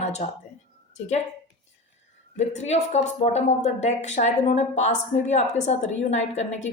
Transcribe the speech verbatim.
चाहते हैं, ठीक है। With three of cups bottom of the deck, शायद इन्होंने पास्ट में भी आपके साथ रीयूनाइट करने की